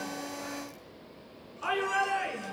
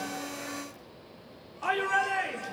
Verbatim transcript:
Are you ready?